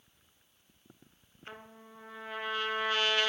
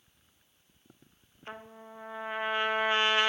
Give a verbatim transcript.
(no speech)